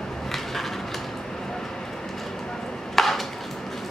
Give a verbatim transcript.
(no speech)